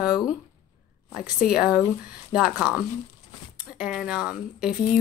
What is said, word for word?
O, like C O dot com. And um, if you